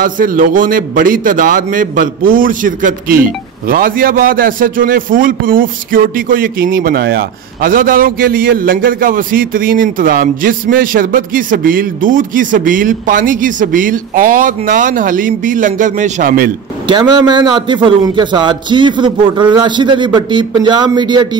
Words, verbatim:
से लोगों ने बड़ी तादाद में भरपूर शिरकत की। गाजियाबाद एस एच ओ ने फुल प्रूफ सिक्योरिटी को यकीनी बनाया। अज़ादारों के लिए लंगर का वसी तरीन इंतजाम, जिसमें शरबत की सबील, दूध की सबील, पानी की सबील और नान हलीम भी लंगर में शामिल। कैमरामैन आतिफ अरून के साथ चीफ रिपोर्टर राशिद अली भट्टी, पंजाब मीडिया टीवी।